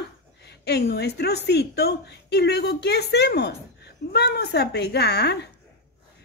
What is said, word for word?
en nuestro osito. Y luego, ¿qué hacemos? Vamos a pegar